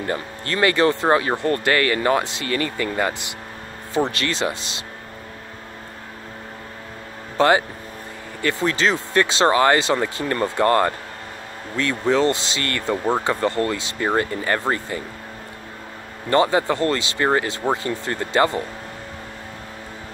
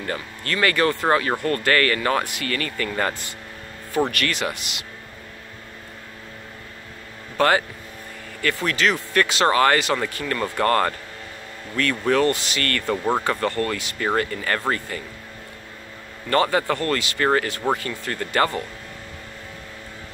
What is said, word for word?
kingdom. You may go throughout your whole day and not see anything that's for Jesus. But if we do fix our eyes on the kingdom of God, we will see the work of the Holy Spirit in everything. Not that the Holy Spirit is working through the devil,